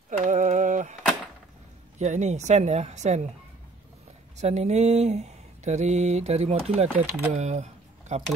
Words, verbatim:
Uh, ya ini sen ya, sen. Sen ini dari dari modul ada dua kabel.